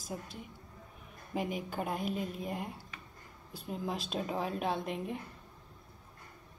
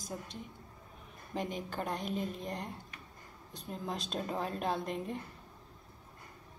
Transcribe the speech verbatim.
सब्जी मैंने एक कढ़ाई ले लिया है, उसमें मस्टर्ड ऑयल डाल देंगे।